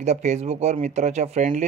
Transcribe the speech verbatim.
एकदा फेसबुकवर मित्राच्या फ्रेंड लिस्ट